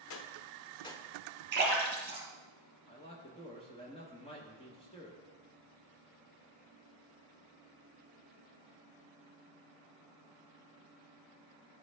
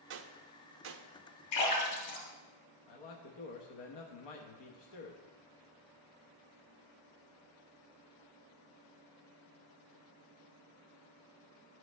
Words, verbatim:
I locked the door so that nothing might be disturbed.